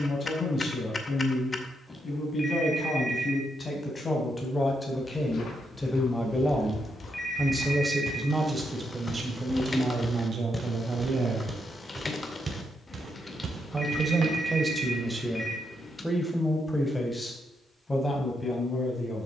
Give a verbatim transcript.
much ever, monsieur, only it would be very kind if you would take the trouble to write to the king, to whom I belong, and solicit his majesty's permission for me to marry Mademoiselle de la Valliere. I present the case to you, monsieur, free from all preface, for that would be unworthy of